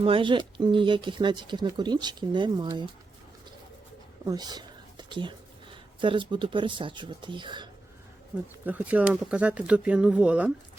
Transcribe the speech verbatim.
Майже ніяких натяків на корінчики немає. Ось такі. Зараз буду пересаджувати їх. От, захотіла вам показати до піанувола.